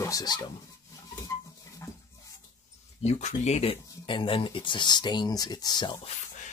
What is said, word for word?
system. You create it, and then it sustains itself.